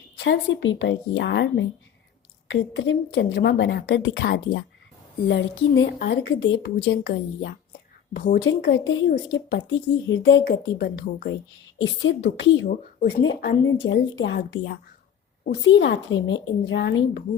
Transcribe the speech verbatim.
छल से पीपल की आड़ में कृत्रिम चंद्रमा बनाकर दिखा दिया। लड़की ने अर्घ दे पूजन कर लिया। भोजन करते ही उसके पति की हृदय गति बंद हो गई। इससे दुखी हो उसने अन्न जल त्याग दिया। उसी रात्रि में इंद्राणी भूत